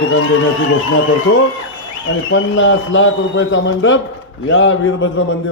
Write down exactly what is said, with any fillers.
देण्याची घोषणा करतो आणि पन्नास लाख रुपयाचा मंडप या वीरभद्र मंदिर